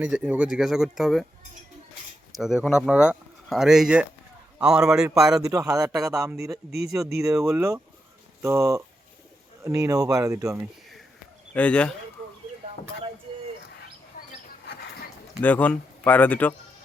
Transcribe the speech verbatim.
ওকে জিজ্ঞাসা করতে হবে। তো দেখুন আপনারা, আর এই যে আমার বাড়ির পায়রা দুটো হাজার টাকা দাম দিয়ে দিয়েছি, ও দিয়ে দেবে বললো, তো নিয়ে নেবো পায়রা দুটো আমি। এই যে দেখুন পায়রা দুটো